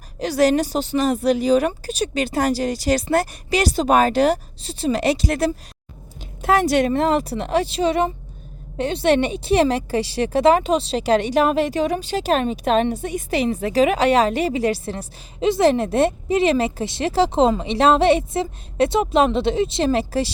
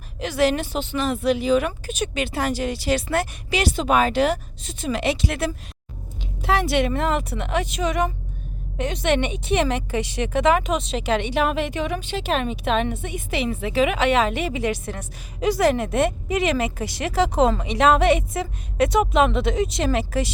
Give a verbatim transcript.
Üzerine sosunu hazırlıyorum. Küçük bir tencere içerisine bir su bardağı sütümü ekledim. Tenceremin altını açıyorum ve üzerine iki yemek kaşığı kadar toz şeker ilave ediyorum. Şeker miktarınızı isteğinize göre ayarlayabilirsiniz. Üzerine de bir yemek kaşığı kakaomu ilave ettim ve toplamda da üç yemek kaşığı